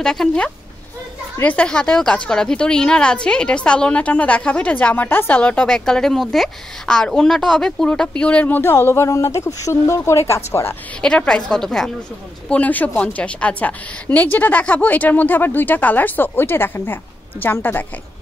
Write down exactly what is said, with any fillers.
দেখেন ভাইয়া ড্রেসের হাতেও কাজ করা, ভিতরে ইনার আছে। এটার সালোয়ারটা আমরা দেখাবো, এটা জামাটা সালোয়ারটা ব্যাক কালারের মধ্যে, আর ওড়নাটা হবে পুরোটা পিওরের মধ্যে, অল ওভার ওড়নাতে খুব সুন্দর করে কাজ করা। এটার প্রাইস কত ভাইয়া? পনেরোশো পঞ্চাশ। আচ্ছা নেক্সট যেটা দেখাবো এটার মধ্যে আবার দুইটা কালার, সো ওইটা দেখেন ভাইয়া, জামটা দেখাই।